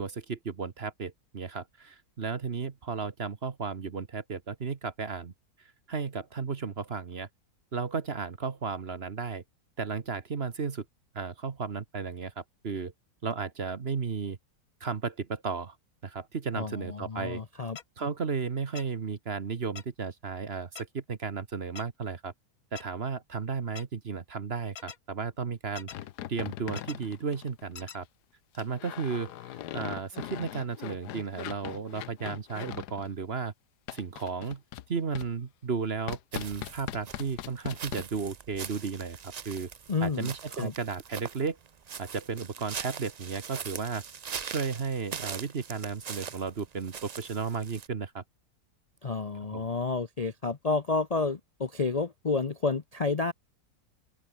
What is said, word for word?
ตัวสกริปต์อยู่บนแท็บเล็ตเงี้ยครับแล้วทีนี้พอเราจำข้อความอยู่บนแท็บเล็ตแล้วทีนี้กลับไปอ่านให้กับท่านผู้ชมเขาฟังเงี้ยเราก็จะอ่านข้อความเหล่านั้นได้แต่หลังจากที่มันสิ้นสุดอ่าข้อความนั้นไปอย่างเงี้ยครับคือเราอาจจะไม่มีคำปะติดปะต่อนะครับที่จะอ๋อนำเสนอต่อไปครับเขาก็เลยไม่ค่อยมีการนิยมที่จะใช้อ่าสกริปต์ในการนำเสนอมากเท่าไรครับแต่ถามว่าทำได้ไหมจริงๆอะทำได้ครับแต่ว่าต้องมีการเตรียมตัวที่ดีด้วยเช่นกันนะครับถัดมาก็คืออ่าสกริปต์ในการนำเสนอจริงๆน่ะเราเราพยายามใช้อุปกรณ์หรือว่าสิ่งของที่มันดูแล้วเป็นภาพลักษณ์ที่ค่อนข้างที่จะดูโอเคดูดีหน่อยอะครับคืออืมอาจจะไม่ใช่เป็นครับกระดาษแผ่นเล็กๆอาจจะเป็นอุปกรณ์แท็บเล็ตอย่างเงี้ยก็ถือว่าช่วยให้อ่าวิธีการนำเสนอของเราดูเป็นโพรเฟสชันนัลมากยิ่งขึ้นนะครับอ๋อครับผมโอเคครับก็ก็ก็โอเคก็ควรควรใช้ได้